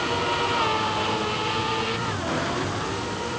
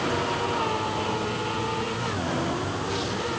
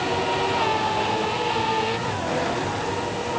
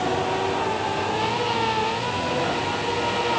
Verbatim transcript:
(no speech)